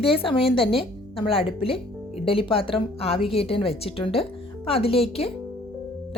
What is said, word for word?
ഇതേ സമയം തന്നെ നമ്മൾ അടുപ്പിൽ ഇഡ്ഡലി പാത്രം ആവി കയറ്റാൻ വെച്ചിട്ടുണ്ട്. അപ്പോൾ അതിലേക്ക്